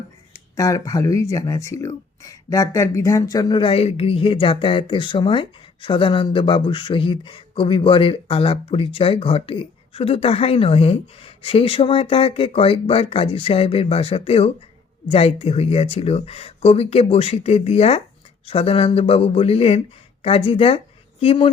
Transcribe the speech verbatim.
তার ভালোই জানা ছিল। ডাক্তার বিধানচন্দ্র রায়ের গৃহে যাতায়াতের সময় সদানন্দবাবুর সহিত কবিবরের আলাপ পরিচয় ঘটে। শুধু তাহাই নহে, সেই সময় তাহাকে কয়েকবার কাজী সাহেবের বাসাতেও যাইতে হইয়াছিল। কবিকে বসিতে দিয়া সদানন্দবাবু বলিলেন, কাজীদা, কি মনে